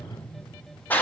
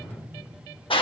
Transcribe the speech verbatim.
(no speech)